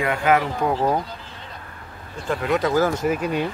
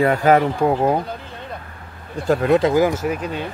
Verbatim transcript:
Bajar un poco esta pelota, cuidado, no sé de quién es.